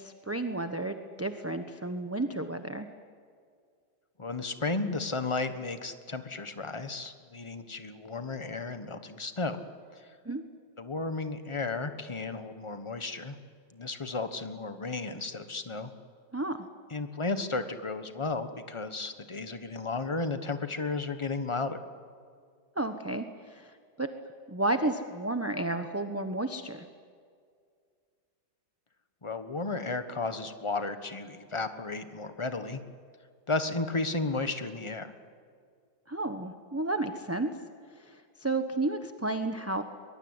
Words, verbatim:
spring weather different from winter weather? Well, in the spring, the sunlight makes the temperatures rise, leading to warmer air and melting snow. Hmm? The warming air can hold more moisture, and this results in more rain instead of snow. Oh, And plants start to grow as well because the days are getting longer and the temperatures are getting milder. okay. But why does warmer air hold more moisture? Well, warmer air causes water to evaporate more readily, thus increasing moisture in the air. Oh, well, that makes sense. So, can you explain how